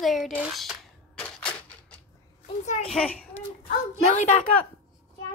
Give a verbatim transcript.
There, Dish. Okay. Oh, Millie, back up.